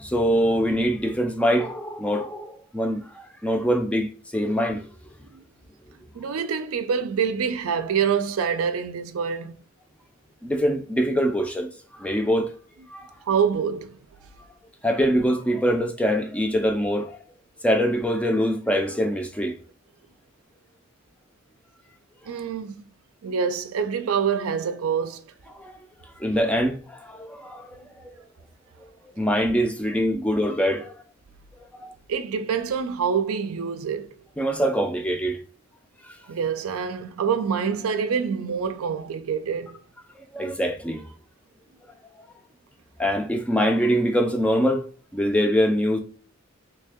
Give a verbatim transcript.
So we need different mind, not one, not one big same mind. Do you think people will be happier or sadder in this world? Different difficult questions. Maybe both. How both? Happier because people understand each other more. Sadder because they lose privacy and mystery. Mm, yes, every power has a cost. In the end, mind is reading good or bad. It depends on how we use it. Humans are complicated. Yes, and our minds are even more complicated. Exactly. And if mind reading becomes normal, will there be a new